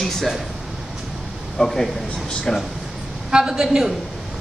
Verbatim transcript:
She said. Okay, guys, I'm just gonna... Have a good noon.